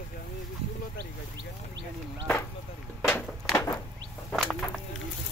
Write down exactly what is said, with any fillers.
আমি ষোলো তারিখ আছে ঠিক আছে ষোলো তারিখ